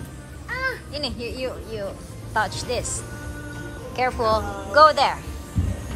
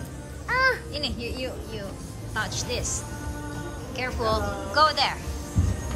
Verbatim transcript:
Ah, ini, you, you, you touch this. Careful. Go there.